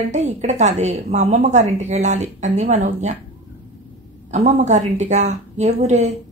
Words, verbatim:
అంటే ఇక్కడ కాదే, మా అమ్మమ్మ గారింటికి వెళ్ళాలి అంది మనోజ్ఞ. అమ్మమ్మ గారింటిగా? ఏ ఊరే?